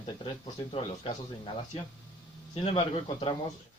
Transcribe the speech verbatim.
noventa y tres por ciento de los casos de inhalación. Sin embargo, encontramos